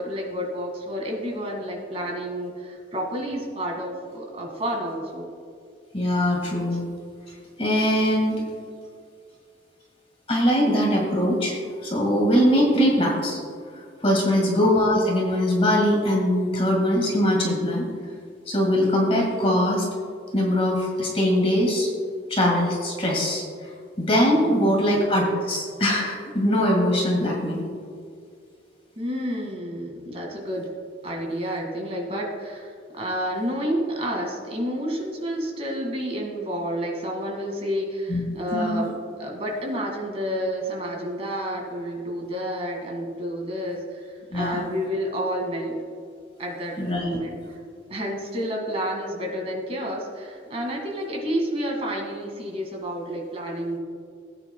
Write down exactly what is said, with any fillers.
like what works for everyone, like planning properly is part of uh, fun also. Yeah, true. And I like that approach. So we'll make three plans. First one is Goa, second one is Bali, and third one is Himachal plan. So we'll compare cost, number of staying days, travel stress. Then vote like adults. No emotional blackmail. Hmm, that's a good idea, I think. Like, but uh, knowing us, emotions will still be involved. Like, someone will say, uh, uh, but imagine this, imagine that, we will do that and do this, Yeah, and we will all melt at that right. moment. And still, a plan is better than chaos. And I think, like, at least we are finally serious about like planning